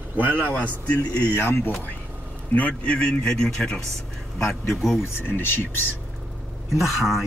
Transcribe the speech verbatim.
While I was still a young boy, not even herding cattle, but the goats and the sheep. In the high